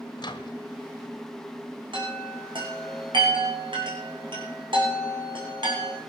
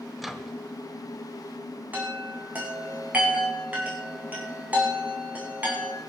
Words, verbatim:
(no speech)